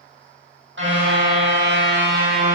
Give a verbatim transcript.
(no speech)